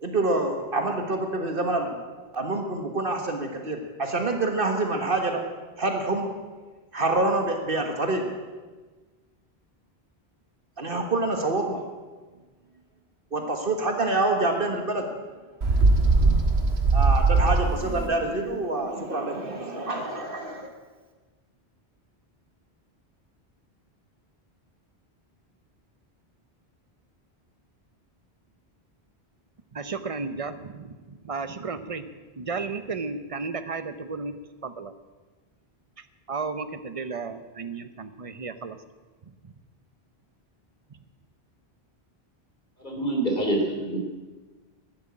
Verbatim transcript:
إدلو عمل توكل في زمان ممكن بكون أحسن بكثير عشان نقدر نهزم الحاجة. هل هم حررنا بهذا الطريق؟ يعني كلنا صوتنا والتصويت حقنا يا هو جاب لنا البلد. آه ده حاجة بسيطة داير أزيده وشكرا لكم. شكرا جال. آه شكرا فري. جال ممكن كان عندك حاجة تقول تفضل أو ممكن تدل أن يفهم هي خلص. أنا ما عندي حاجة.